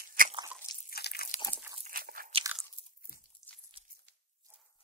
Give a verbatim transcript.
(no speech)